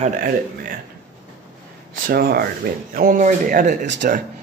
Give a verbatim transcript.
How to edit, man. So hard. I mean, the only way to edit is to